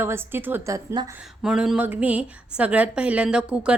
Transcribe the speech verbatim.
व्यवस्थित होतात ना, म्हणून मग मी सगळ्यात पहिल्यांदा कुकर